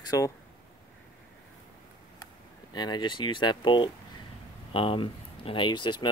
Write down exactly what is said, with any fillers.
axle, and I just use that bolt, um, and I use this metal